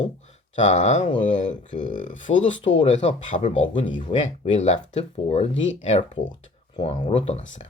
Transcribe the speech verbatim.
자, 그 푸드스토어에서 밥을 먹은 이후에 we left for the airport. 공항으로 떠났어요.